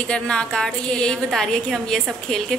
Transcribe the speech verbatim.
करना काट, ये यही बता रही है कि हम ये सब खेल के